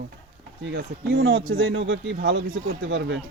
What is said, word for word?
ঠিক আছে, কি মনে হচ্ছে যে এই নৌকা কি ভালো কিছু করতে পারবে?